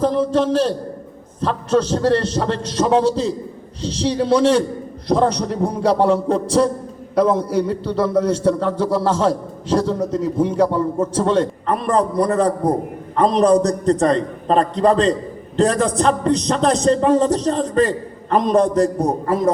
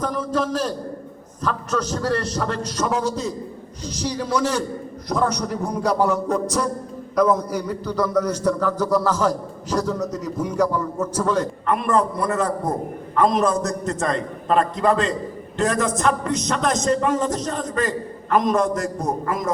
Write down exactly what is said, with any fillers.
জন্য ছাত্র শিবিরের সাবেক সভাপতি শিশির মনির সরাসরি ভূমিকা পালন করছে এবং এই মৃত্যুদণ্ডাদেশ কার্যকর না হয় সেজন্য তিনি ভূমিকা পালন করছে বলে আমরাও মনে রাখবো, আমরাও দেখতে চাই তারা কিভাবে দুই হাজার ছাব্বিশ সাতাশ এই বাংলাদেশে আসবে, আমরাও দেখবো। আমরা